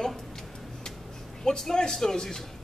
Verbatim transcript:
What's nice though is he's